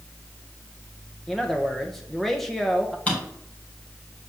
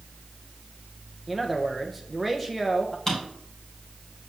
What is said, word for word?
In other words, the ratio